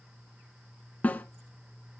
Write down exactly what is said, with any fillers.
(no speech)